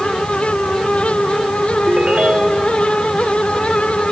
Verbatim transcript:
(no speech)